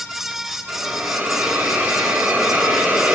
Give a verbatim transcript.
(no speech)